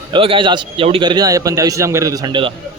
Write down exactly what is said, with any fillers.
बघा काय आज एवढी गर्दी नाही पण त्या दिवशी जाम गर्दी होती संडेला.